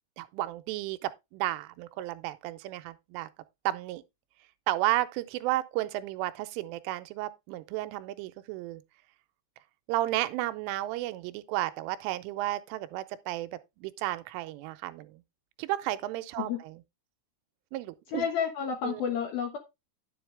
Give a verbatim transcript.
ด หวังดีกับด่ามันคนละแบบกันใช่ไหมคะ? ด่ากับตำหนิ แต่ว่าคือคิดว่าควรจะมีวาทศิลป์ในการที่ว่า เหมือนเพื่อนทำไม่ดี ก็คือ เราแนะนำนะว่าอย่างงี้ดีกว่า แต่ว่าแทนที่ว่า ถ้าเกิดว่าจะไปแบบวิจารณ์ใคร อย่างเงี้ยค่ะ มัน คิดว่าใครก็ไม่ชอบไหม? ไม่รู้ ใช่ ๆ พอเราอฟืังคุณ ม เรา เราก็